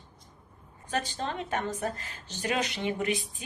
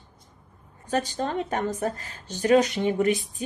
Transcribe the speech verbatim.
Значит, вам там жрешь, не грусти.